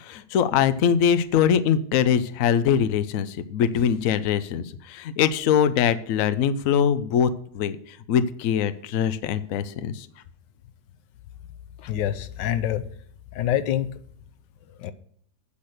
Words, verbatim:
So I think the story encouraged healthy relationship between generations. It showed that learning flow both way with care, trust, and patience. Yes, and uh, and I think